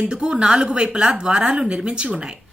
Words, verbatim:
ఎందుకు నాలుగు వైపులా ద్వారాలు నిర్మించి ఉన్నాయి.